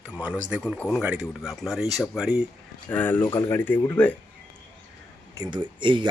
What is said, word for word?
তো মানুষ দেখুন কোন গাড়িতে উঠবে, আপনার এই সব গাড়ি লোকাল গাড়িতে উঠবে, কিন্তু এই